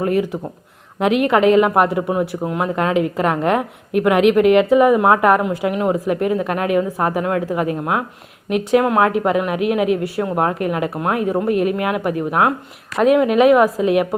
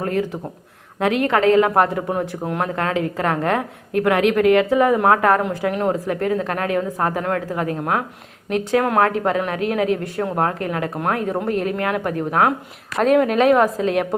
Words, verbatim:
ஈர்த்துக்கும். நிறைய கடைகள்லாம் பார்த்துருப்போன்னு வச்சுக்கோங்கம்மா, அந்த கண்ணாடி விற்கிறாங்க. இப்போ நிறைய பெரிய இடத்துல அது மாட்ட ஆரம்பிச்சிட்டாங்கன்னு ஒரு சில பேர் இந்த கண்ணாடியை வந்து சாதாரணமாக எடுத்துக்காதீங்கம்மா. நிச்சயமாக மாட்டி பாருங்கள், நிறைய நிறைய விஷயம் உங்கள் வாழ்க்கையில் நடக்குமா. இது ரொம்ப எளிமையான பதிவு தான். அதே மாதிரி நிலைவாசலில் எப்போ